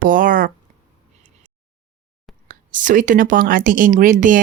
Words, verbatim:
pork. So ito na po ang ating ingredients.